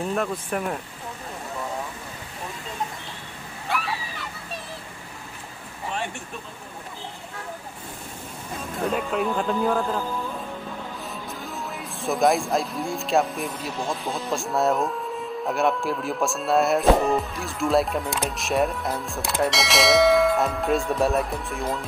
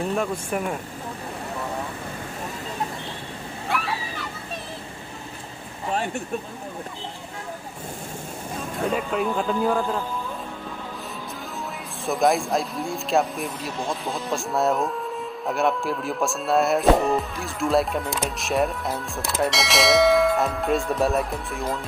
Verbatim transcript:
된다고 시장은. So guys, I believe कि आपको ये वीडियो बहुत बहुत पसंद आया हो. अगर आपको ये वीडियो पसंद आया है, so please do like, comment and share and subscribe my channel and press the bell icon so you won't